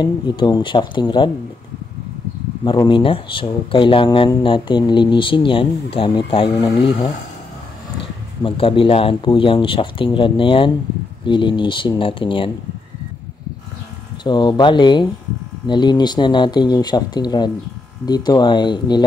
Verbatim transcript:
Itong shafting rod marumi na, so kailangan natin linisin yan gamit tayo ng liha. Magkabilaan po yung shafting rod na yan, lilinisin natin yan. So bale, nalinis na natin yung shafting rod. Dito ay nila